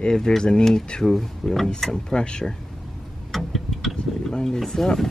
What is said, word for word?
if there's a need to release some pressure. So you line this up.